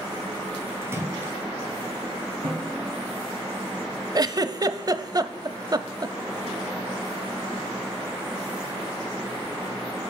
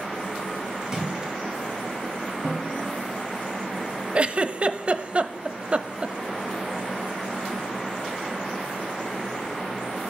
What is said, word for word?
(no speech)